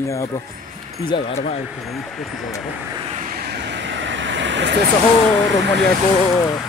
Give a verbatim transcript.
यहाँ अब पिज्जा घरमा आइपुग्यौँ। पिज्जा घर यस्तो छ हो रोमानियाको